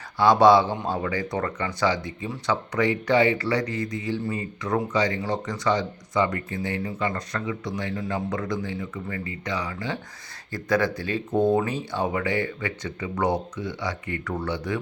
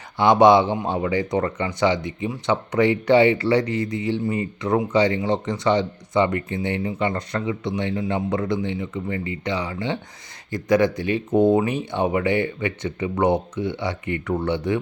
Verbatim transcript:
ആ ഭാഗം അവിടെ തുറക്കാൻ സാധിക്കും. സെപ്പറേറ്റ് ആയിട്ടുള്ള രീതിയിൽ മീറ്ററും കാര്യങ്ങളൊക്കെ സ്ഥാപിക്കുന്നതിനും കണക്ഷൻ കിട്ടുന്നതിനും നമ്പർ ഇടുന്നതിനൊക്കെ വേണ്ടിയിട്ടാണ് ഇത്തരത്തിൽ കോണി അവിടെ വെച്ചിട്ട് ബ്ലോക്ക് ആക്കിയിട്ടുള്ളത്.